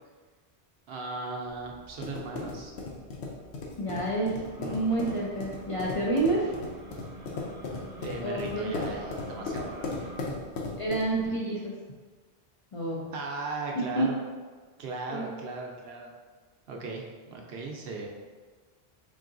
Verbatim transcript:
Ah, ¿son hermanas? Ya es muy cerca. ¿Ya te rindes? Eh, me rindo ya, ya, demasiado. Eran trillizos. Oh. Ah, claro, claro, Sí. claro, claro. Ok, ok, se,